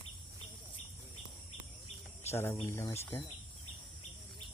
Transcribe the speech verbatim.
চারা বুনলাম আজকে।